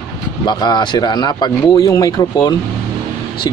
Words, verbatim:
baka sira na. Pag buo yung microphone,